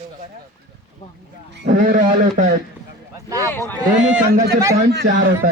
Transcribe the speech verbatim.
Four all होत आहेत. दोन्ही संघाचे पॉईंट चार होत आहेत.